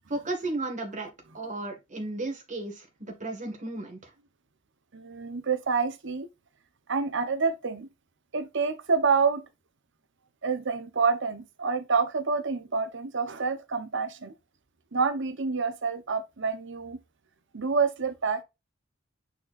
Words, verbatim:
focusing on the breath, or in this case, the present moment. Mm, precisely. And another thing, it takes about is the importance, or it talks about the importance of self compassion, not beating yourself up when you do a slip back.